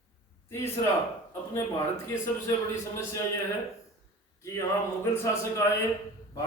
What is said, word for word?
तीसरा, अपने भारत की सबसे बड़ी समस्या यह है कि यहाँ मुगल शासक आए,